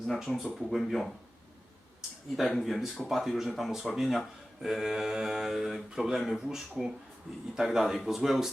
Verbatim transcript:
znacząco pogłębiona. I tak jak mówiłem, dyskopatie, różne tam osłabienia, e, problemy w łóżku i, i tak dalej, bo złe